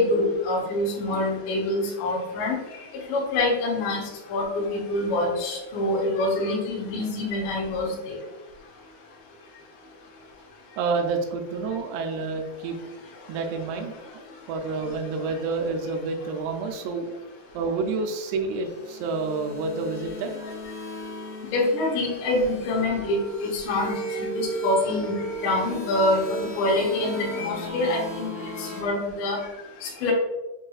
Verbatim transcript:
Good. A few small tables out front. It looked like a nice spot to people watch, though it was a little breezy when I was there. Uh, that's good to know. I'll uh, keep that in mind for uh, when the weather is a bit warmer. So, uh, would you say it's uh, worth a visit there? Definitely, I would recommend it. It's not the cheapest coffee in town, but for the quality and the atmosphere, I think it's worth the splurge.